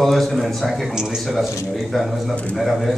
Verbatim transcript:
Todo esto mensaje, como dice la señorita, no es la primera vez